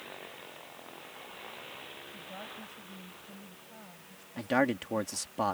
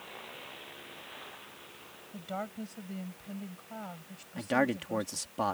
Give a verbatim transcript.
The darkness of the impending cloud. I darted towards the spot